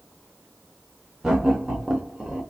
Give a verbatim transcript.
(no speech)